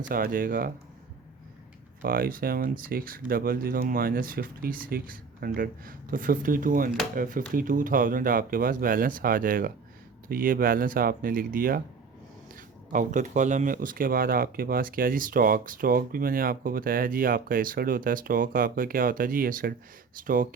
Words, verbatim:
आ जाएगा five seven six double zero minus fifty six hundred, तो fifty two hundred fifty two thousand आपके पास balance आ जाएगा। तो ये बैलेंस आपने लिख दिया आउटर कॉलम में। उसके बाद आपके पास क्या है जी, स्टॉक। स्टॉक भी मैंने आपको बताया जी आपका एसेट होता है। स्टॉक आपका क्या होता है जी, एसेट। स्टॉक